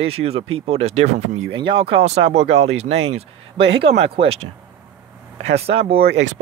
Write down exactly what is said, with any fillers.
issues with people that's different from you. And y'all call Cyborg all these names. But here go my question. Has Cyborg explained